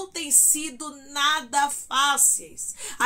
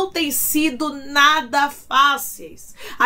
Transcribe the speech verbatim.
não têm sido nada fáceis.